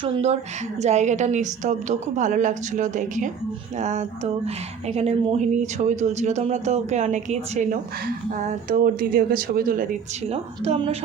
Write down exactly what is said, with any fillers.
সুন্দর জায়গাটা নিস্তব্ধ, খুব ভালো লাগছিল দেখে। তো এখানে মোহিনী ছবি তুলছিল, তোমরা তো ওকে অনেকেই চেনো, তো ওর দিদি ওকে ছবি তুলে দিচ্ছিল। তো আমরা